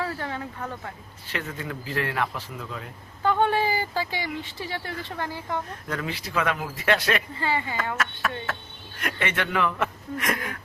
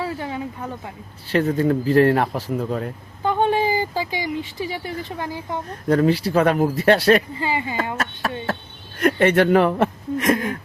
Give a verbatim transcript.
আমি অনেক ভালো পারি। সে যদি বিরিয়ানি না পছন্দ করে তাহলে তাকে মিষ্টি জাতীয় কিছু বানিয়ে খাওয়াবো, যেন মিষ্টি কথা মুখ দিয়ে আসে। হ্যাঁ হ্যাঁ অবশ্যই, এই জন্য